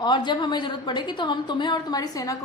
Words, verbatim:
और जब हमें जरूरत पड़ेगी तो हम तुम्हें और तुम्हारी सेना को